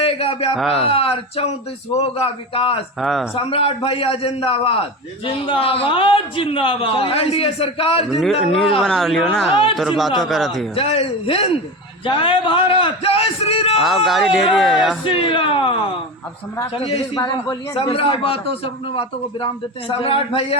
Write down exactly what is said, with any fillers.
व्यापार, चौंतीस होगा विकास। सम्राट भैया जिंदाबाद जिंदाबाद जिंदाबाद। एनडीए सरकार न्यूज बना लियो ना, तो बातों कर थी। जय हिंद, जय भारत, जय श्री राम। आप गाड़ी दे रही है यार, श्री राम। अब सम्राट चलिए इस बारे में बोलिए। सम्राट बातों से अपने बातों को विराम देते हैं। सम्राट भैया